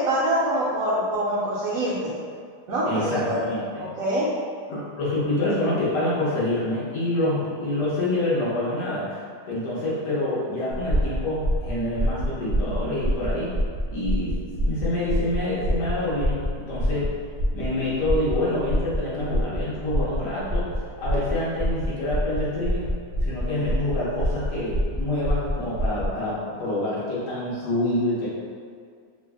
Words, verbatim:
pagan como por, como por seguirte, ¿no? Exactamente. Ok. Los suscriptores son los que pagan por seguirme y los, y los seguidores no pagan nada. Entonces, pero ya con el tiempo generé más suscriptores y por ahí, y se me, se me, se me ha dado bien. Entonces me meto y digo, bueno, voy a entretenerme a jugar, voy a jugar un rato. A veces antes ni siquiera aprender streaming, sino que me meto a jugar cosas que nuevas como para, para probar qué tan fluido y qué